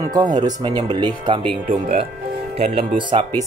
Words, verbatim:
Engkau harus menyembelih kambing domba dan lembu sapi